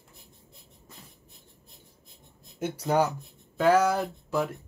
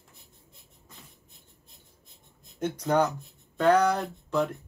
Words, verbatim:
It's not bad, but